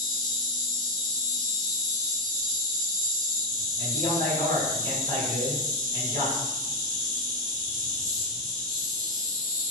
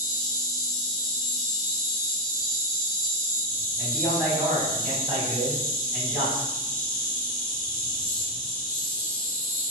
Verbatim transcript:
And be on thy guard against thy good and just.